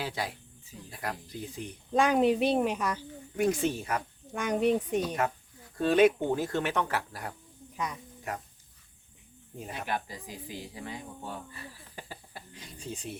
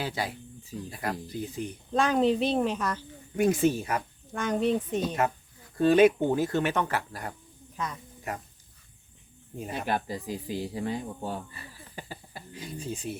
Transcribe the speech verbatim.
แน่ใจนะครับสี่สี่ล่างมีวิ่งไหมคะวิ่งสี่ครับล่างวิ่งสี่ครับคือเลขปู่นี่คือไม่ต้องกลับนะครับค่ะครับนี่แหละครับกลับแต่สี่สี่ใช่ไหมปอสี่สี่